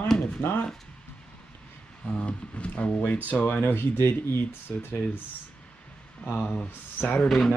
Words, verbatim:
fine. If not, um, I will wait. So I know he did eat. So today's uh, Saturday night.